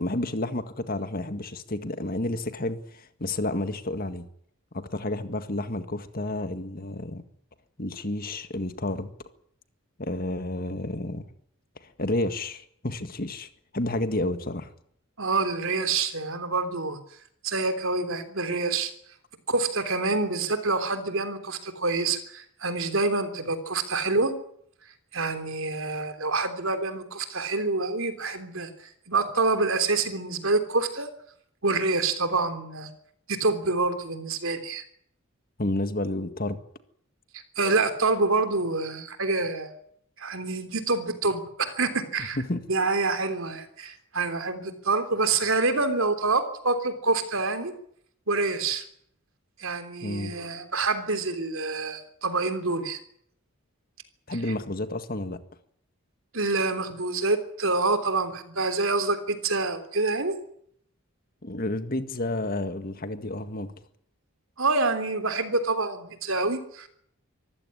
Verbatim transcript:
ما بحبش اللحمه كقطع لحمه، ما بحبش ستيك ده مع ان الستيك حلو، بس لا ماليش تقول عليه. اكتر حاجه احبها في اللحمه الكفته، ال- الشيش، الطرب، آه، الريش مش الشيش. بحب الحاجات دي قوي بصراحه. اه الريش انا برضو زيك اوي بحب الريش. الكفتة كمان بالذات لو حد بيعمل كفتة كويسة، يعني مش دايما تبقى الكفتة حلوة. يعني آه، لو حد بقى بيعمل كفتة حلوة أوي بحب، يبقى الطلب الأساسي بالنسبة لي الكفتة والريش طبعا. آه، دي توب برضه بالنسبة لي يعني. بالنسبه للطرب. آه، لا الطلب برضه آه، حاجة، يعني دي توب التوب. دي حاجة حلوة يعني. أنا بحب الطرب بس غالبا لو طلبت بطلب كفتة يعني وريش. يعني مم. آه، بحبذ الطبقين دول يعني. تحب المخبوزات اصلا ولا لا؟ المخبوزات اه طبعا بحبها، زي قصدك بيتزا وكده يعني. البيتزا، الحاجات دي اه ممكن. اه يعني بحب طبعا البيتزا أوي.